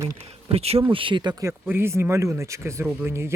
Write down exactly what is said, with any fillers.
Причому ще й так, як різні малюночки зроблені.